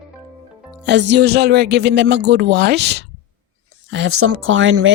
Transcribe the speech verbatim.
As usual, we're giving them a good wash. I have some corn ready.